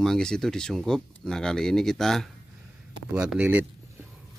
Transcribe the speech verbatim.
manggis itu disungkup. Nah kali ini kita buat lilit.